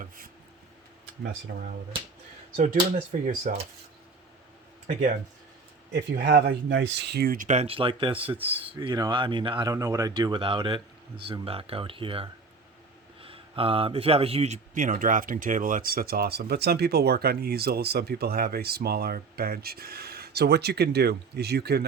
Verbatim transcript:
messing around with it. So doing this for yourself, again, if you have a nice huge bench like this, it's, you know, I mean, I don't know what I'd do without it. Zoom back out here. Um, if you have a huge, you know, drafting table, that's that's awesome. But some people work on easels. Some people have a smaller bench. So what you can do is you can